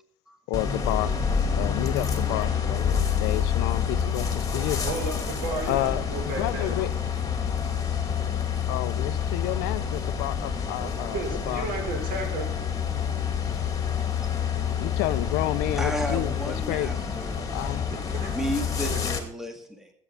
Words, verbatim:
or Gabar, uh, meet up Gabar stage. Shalom, peace and blessings to you. Uh, brother Rick, oh, listen to your master, Gabar. Uh, uh, Gabar. You like to attack her? You telling grown man what to do? That's crazy. Me sitting there listening.